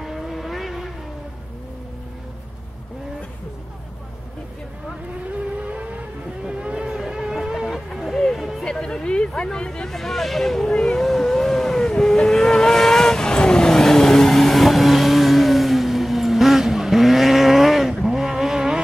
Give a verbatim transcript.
Cette nuit, ah non, mais c'est